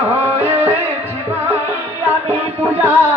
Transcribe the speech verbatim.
হয়েছি আমি পূজা